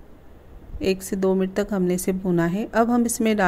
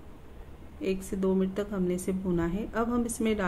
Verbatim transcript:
एक से दो मिनट तक हमने इसे भुना है। अब हम इसमें